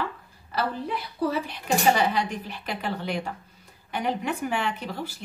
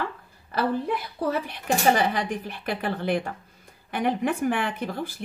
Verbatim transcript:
او لا حكوها في الحكاكه هذه في الحكاكه الغليظه. انا البنات ما كيبغيوش